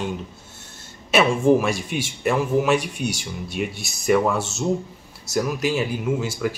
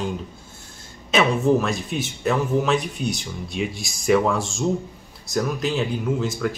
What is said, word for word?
É um voo mais difícil? É um voo mais difícil. Um dia de céu azul, você não tem ali nuvens para te